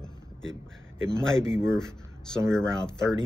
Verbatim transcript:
It, it might be worth somewhere around thirty